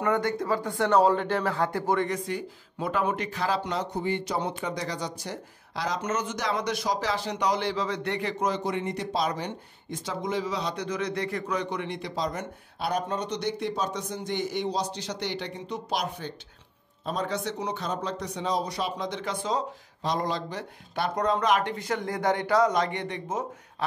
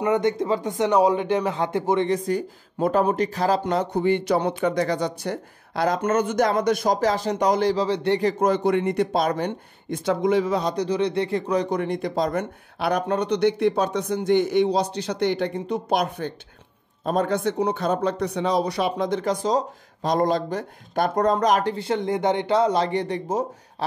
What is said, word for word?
আপনারা দেখতে পারতেছেন অলরেডি আমি হাতে পরে গেছি, মোটামুটি খারাপ না, খুবই চমৎকার দেখা যাচ্ছে। আর আপনারা যদি আমাদের শপে আসেন তাহলে এইভাবে দেখে ক্রয় করে নিতে পারবেন, স্টাফগুলো এইভাবে হাতে ধরে দেখে ক্রয় করে নিতে পারবেন। আর আপনারা তো দেখতেই পারতেছেন যে এই ওয়াচটির সাথে এটা কিন্তু পারফেক্ট, আমার কাছে কোনো খারাপ লাগতেছে না, অবশ্য আপনাদের কাছেও ভালো লাগবে। তারপরে আমরা আর্টিফিশিয়াল লেদার এটা লাগিয়ে দেখব।